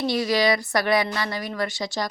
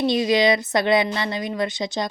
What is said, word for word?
new year सगळ्यांना नवीन वर्षाच्या